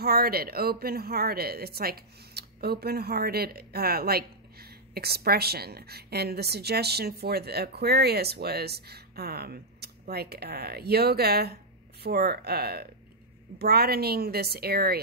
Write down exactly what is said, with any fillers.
hearted, open-hearted. It's like open-hearted, uh, like expression. And the suggestion for the Aquarius was um, like uh, yoga for uh, broadening this area.